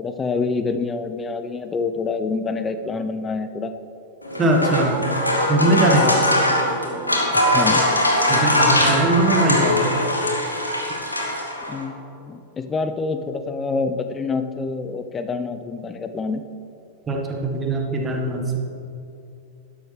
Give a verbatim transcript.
थोड़ा सा अभी गर्मियाँ में आ गई हैं तो थोड़ा घूम पाने का एक प्लान बनना है थोड़ा। अच्छा अच्छा घूमने जाने का। हाँ इस बार तो थोड़ा सा बद्रीनाथ और केदारनाथ घूम पाने का प्लान है। अच्छा बद्रीनाथ केदारनाथ से